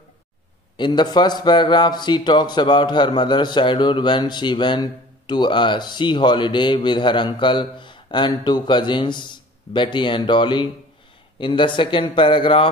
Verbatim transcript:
In the first paragraph, she talks about her mother's childhood when she went to a sea holiday with her uncle and two cousins, Betty and Dolly. In the second paragraph,